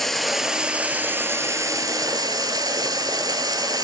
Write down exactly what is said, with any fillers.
(no speech)